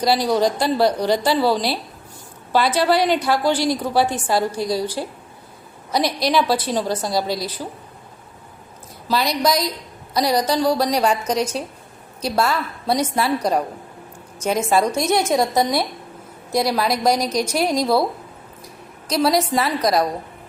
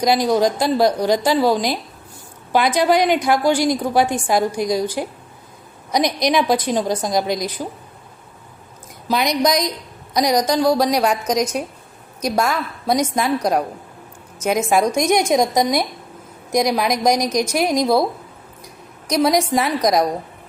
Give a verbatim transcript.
દીકરાની વહુ રતન રતન વહુને પાંચાભાઈ અને ઠાકોરજીની કૃપાથી સારું થઈ ગયું છે અને એના પછીનો પ્રસંગ આપણે લઈશું. માણેકબાઈ અને રતન વહુ બંને વાત કરે છે કે બા મને સ્નાન કરાવો. જ્યારે સારું થઈ જાય છે રતનને ત્યારે માણેકબાઈને કહે છે એની વહુ કે મને સ્નાન કરાવો.